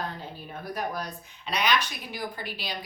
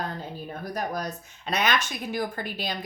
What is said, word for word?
and you know who that was. And I actually can do a pretty damn good